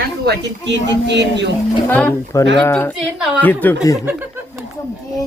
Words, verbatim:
นั่งคือว่าจีนจีนจีนจีนอยู่เพิ่นเพิ่นว่าจีนจุ๊บจีน